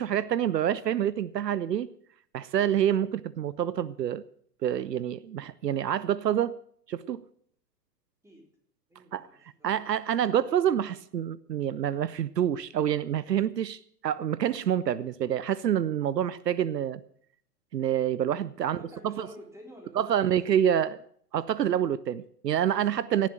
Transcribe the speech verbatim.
وحاجات تانية ما بابقاش فاهم الrating بتاعها عالي ليه، باحسّها اللي هي ممكن كانت مرتبطة ب ب يعني بح يعني عارف godfather شُفته؟ أكيد. أ أيوه أ أ أنا godfather ما حس م ما ما فهمتوش أو يعني ما فهمتش أ ما كانش ممتع بالنسبة لي، حاسس إن الموضوع محتاج إن إن يبقى الواحد عنده أنت حبيت ثقافة ث الأول والتاني والّا ثقافة الأول؟ أمريكية، أعتقد الأول والتاني، يعني أنا أنا حتى النت